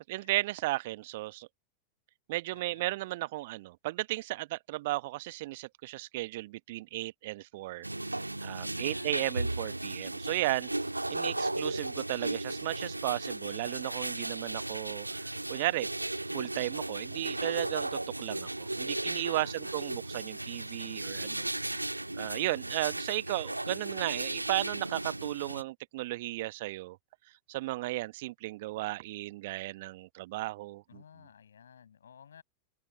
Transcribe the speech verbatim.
In fairness sa'kin so so medyo may meron naman akong ano, pagdating sa ata trabaho ko kasi sine-set ko siya schedule between eight and four, um, eight A-M and four P-M. So 'yan, ini-exclusive ko talaga siya as much as possible lalo na kung hindi naman ako kunyari full-time ako, eh, di talagang tutok lang ako. Hindi iniiwasan kong buksan yung T V or ano. Ah, 'yun, ah, sa ikaw gano'n nga, eh, paano nakakatulong ang teknolohiya sa'yo sa mga 'yan simpleng gawain gaya ng trabaho? Mm. Ah, ayan. Oo nga.